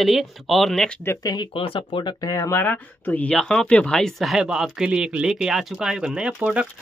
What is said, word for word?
चलिए और नेक्स्ट देखते हैं कि कौन सा प्रोडक्ट है हमारा। तो यहाँ पे भाई साहब आपके लिए एक लेके आ चुका है एक नया प्रोडक्ट,